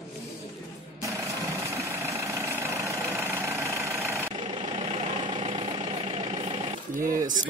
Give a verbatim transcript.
ये